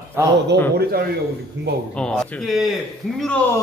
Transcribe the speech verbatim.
아, 어, 너 응. 머리 자르려고 지금 공부하고 있어. 어. 이게 북유럽